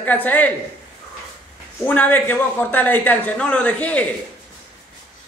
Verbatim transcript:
casa él. Una vez que vos cortás la distancia, no lo dejé.